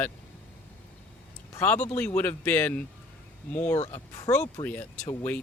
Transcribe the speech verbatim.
probably would have been more appropriate to wait